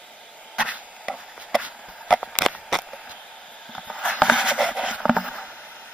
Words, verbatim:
(no speech)